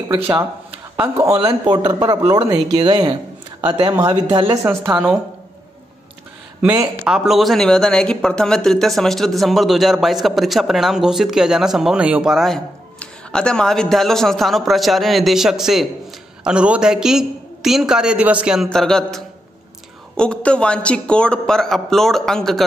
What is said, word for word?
परीक्षा अंक online portal पर अपलोड नहीं किए गए हैं। अतः महाविद्यालय संस्थानों में आप लोगों से निवेदन है कि प्रथम व तृतीय सेमेस्टर दिसंबर दो हज़ार बाईस का परीक्षा परिणाम घोषित किया जाना संभव नहीं हो पा रहा है। अतः महाविद्यालय संस्थानों प्राचार्य निदेशक से अनुरोध है कि तीन कार्य दिवस के अंतर्गत उक्त वांछित कोड पर अपलोड अंक कर